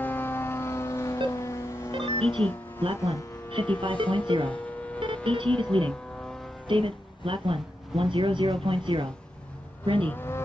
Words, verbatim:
E T, lap one, fifty-five point zero. E T is leading. David, lap one, one hundred point zero. Brandy,